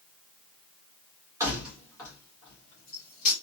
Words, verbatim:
(no speech)